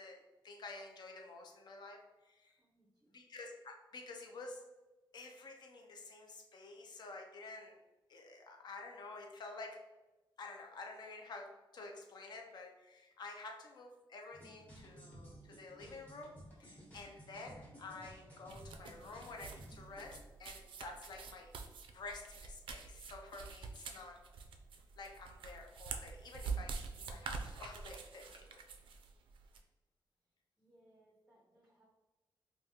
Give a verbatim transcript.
think I enjoyed the most in my life because because it was everything in the same space. So I didn't. I don't know. It felt like I don't know. I don't know even how to explain it, but I had to move everything to to the living room, and then I go to my room when I need to rest, and that's like my resting space. So for me, it's not like I'm there all day, even if I if I have all day there. Yes, that that hap-